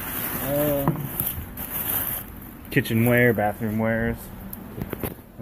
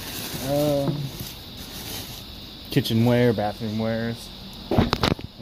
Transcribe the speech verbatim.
Uh, kitchenware, bathroom wares.